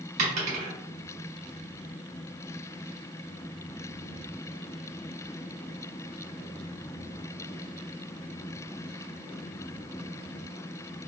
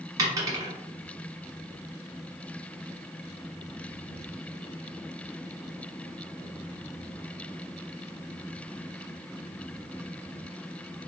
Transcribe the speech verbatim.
(no speech)